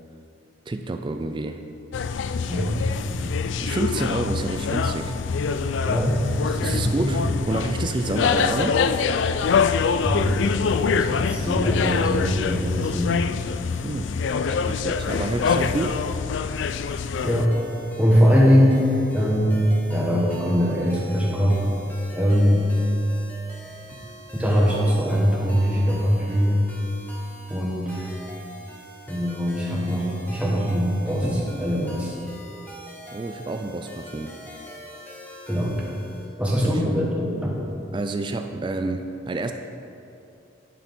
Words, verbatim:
TikTok irgendwie. fünfzehn Euro ist ja nicht günstig. Das ist gut. Wonach ich das nicht sagen kann. Und vor allen Dingen, ähm, ja, dann kommen wir gleich zu sprechen kommen. Ähm, dann habe ich noch so eine Tonfähigkeit-Parfüm. Und ähm, ich habe noch, ich habe noch ein Boss-Element. Oh, ich habe auch ein Boss-Parfüm. Genau. Was hast du verwendet? Also ich habe ähm, ein erst